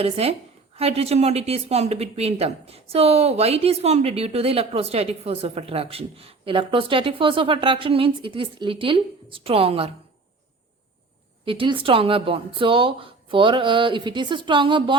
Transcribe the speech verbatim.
there is a hydrogen bond, it is formed between them. So why it is formed? Due to the electrostatic force of attraction. Electrostatic force of attraction means it is little stronger. Little stronger bond. So for uh, if it is a stronger bond,